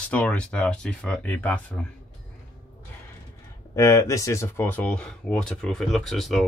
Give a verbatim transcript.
storage there actually for a bathroom. Uh, this is of course all waterproof. It looks as though